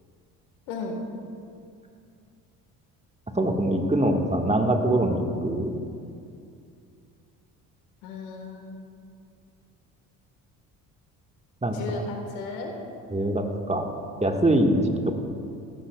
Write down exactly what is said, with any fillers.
うんそもそも行くのさ、何月頃に行く？うーん、なんか、じゅうがつ。じゅうがつか。安い時期とか